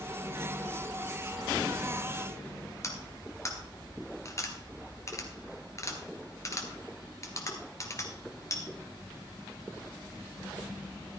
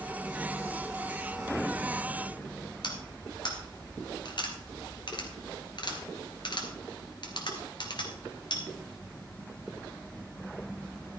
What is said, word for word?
(no speech)